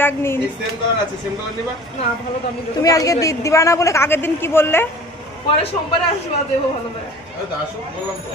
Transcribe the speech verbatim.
Bag নিন। এই same colour আছে, সেম কালার নিবা না? ভালো দামি। তুমি আজকে দিবা না বলে আগের দিন কি বললে? পরে সোমবারে আসবা, দেবো ভালো করে। আরে আসো বললাম তো।